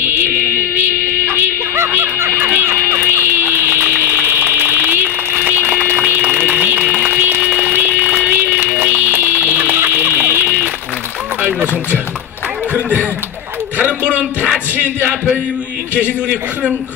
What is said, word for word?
아이고 정말. 그런데 다른 분은 다 치는데 앞에 계신 우리 큰